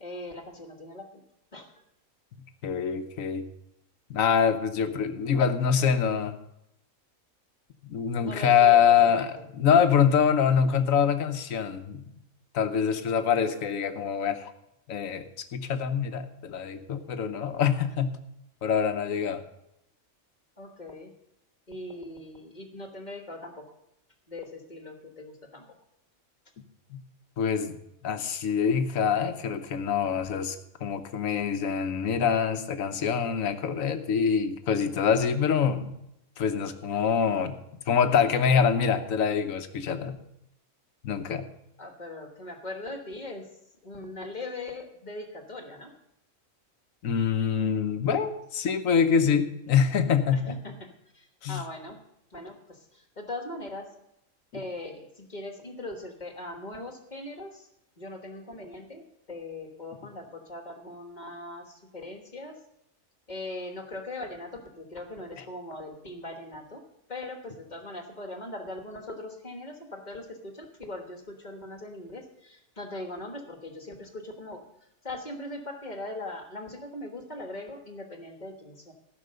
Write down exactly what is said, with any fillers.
Eh, la canción no tiene la culpa. Ok, ok. Nada, pues yo pre- igual no sé, no. No le importas el Nunca. arte. No, de pronto no, no he encontrado la canción. Tal vez después aparezca y diga como, bueno, eh, escúchala, mira, te la dedico, pero no. Por ahora no ha llegado. Ok. Y, y no te han dedicado tampoco de ese estilo que te gusta tampoco. Pues así dedicada, creo que no, o sea, es como que me dicen, mira, esta canción, me acordé de ti, y cositas así, pero pues no es como, como tal que me dijeran, mira, te la digo, escúchala, nunca. Ah, pero que me acuerdo de ti es una leve dedicatoria, ¿no? Mm, bueno, sí, puede que sí. Ah, bueno, bueno, pues de todas maneras, eh, si quieres introducirte a nuevos géneros, yo no tengo inconveniente, te puedo mandar por chat algunas sugerencias. Eh, no creo que de vallenato, porque creo que no eres como del team vallenato, pero pues de todas maneras te podría mandar de algunos otros géneros, aparte de los que escuchas, porque igual yo escucho algunas en inglés. No te digo nombres porque yo siempre escucho como, o sea, siempre soy partidaria de la, la música que me gusta, la agrego independiente de quién sea.